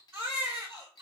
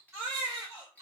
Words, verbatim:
(no speech)